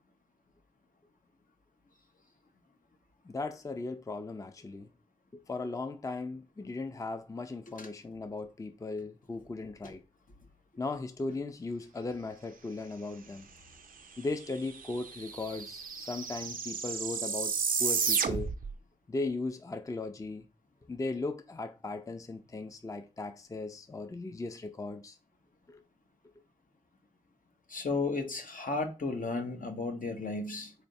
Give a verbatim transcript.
That's a real problem actually. For a long time, we didn't have much information about people who couldn't write. Now historians use other methods to learn about them. They study court records. Sometimes people wrote about poor people. They use archaeology. They look at patterns in things like taxes or religious records. So it's hard to learn about their lives.